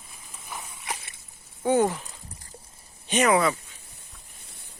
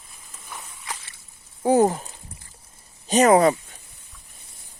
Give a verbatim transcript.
โอ้แห้วครับ